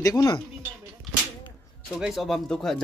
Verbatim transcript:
देखो ना। तो गाइस अब हम दुकान